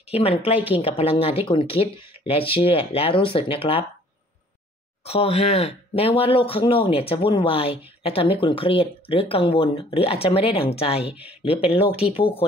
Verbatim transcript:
ที่มันใกล้เคียงกับพลังงานที่คุณคิดและเชื่อและรู้สึกนะครับข้อห้าแม้ว่าโลกข้างนอกเนี่ยจะวุ่นวายและทำให้คุณเครียดหรือกังวลหรืออาจจะไม่ได้ดั่งใจหรือเป็นโลกที่ผู้คน